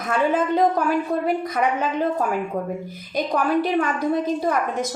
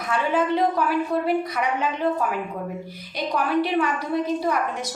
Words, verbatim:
ভালো লাগলেও কমেন্ট করবেন, খারাপ লাগলেও কমেন্ট করবেন। এই কমেন্টের মাধ্যমে কিন্তু আপনাদের